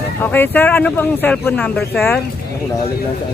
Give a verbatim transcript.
Okay sir, ano pong cellphone number sir? Ako, nakalit lang sa